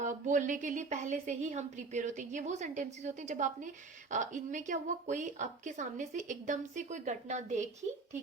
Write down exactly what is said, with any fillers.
बोलने के लिए पहले से ही हम प्रिपेयर होते हैं। ये वो सेंटेंसेस होते हैं जब आपने इनमें क्या हुआ, कोई आपके सामने से एकदम से कोई घटना देखी, ठीक